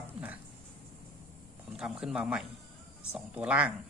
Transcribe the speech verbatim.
นะผมทำขึ้นมาใหม่สองตัวล่าง